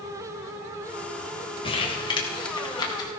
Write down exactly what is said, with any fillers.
(no speech)